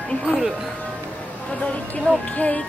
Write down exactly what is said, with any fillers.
来る。驚きのケー